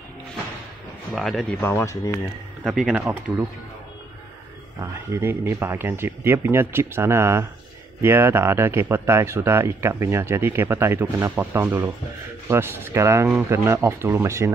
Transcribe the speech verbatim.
Ada di bawah sini ya, tapi kena off dulu. Nah, ini ini bagian chip. Dia punya chip sana, dia tak ada kabel tie, sudah ikat punya. Jadi kabel tie itu kena potong dulu. Terus sekarang kena off dulu mesin.